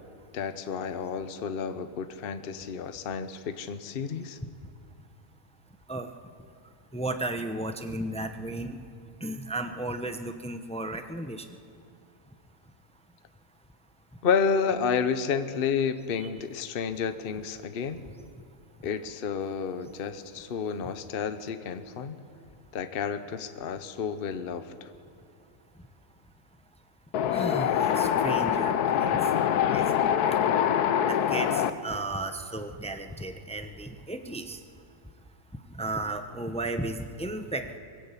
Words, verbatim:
That's why I also love a good fantasy or science fiction series. What are you watching in that vein? I'm always looking for recommendation. Well, I recently pinged Stranger Things again. It's uh, just so nostalgic and fun. The characters are so well loved. Stranger Things is the kids are so talented and the eighties uh, vibe is impeccable.